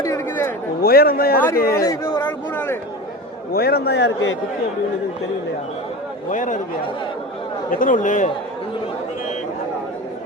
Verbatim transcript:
உயரம் தான் இருக்கு, உயரம் தான் இருக்கு. குட்டி எப்படி விழுது தெரியலையா? உயரம் இருக்கு. எத்தனை உள்ளு?